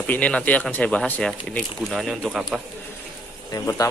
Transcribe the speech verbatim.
Tapi ini nanti akan saya bahas ya, ini kegunaannya untuk apa. Yang pertama